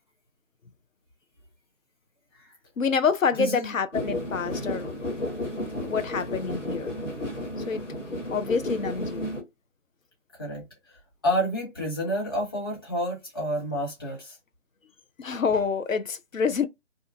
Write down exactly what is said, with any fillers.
We never forget This that is happened in past or what happened in here. So it obviously numbs you. correct. Are we prisoner of our thoughts or masters? Oh, it's prison.